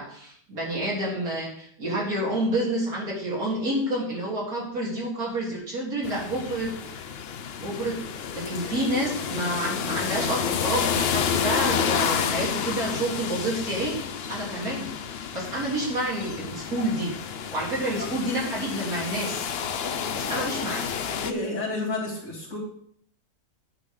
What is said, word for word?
بني ادم you have your own business عندك your own income اللي هو covers you covers your children لا go for it go for it لكن في ناس ما ما عندهاش اصلا خلاص الشخص ده حياته كده شغل وظيفتي اهي انا تمام بس انا مش مع السكول دي وعلى فكره السكول دي ناجحه جدا مع الناس بس انا مش معاها. انا اشوف هذا السكول